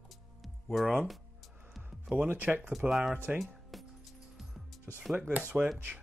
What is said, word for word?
We're on. If I want to check the polarity, just flick this switch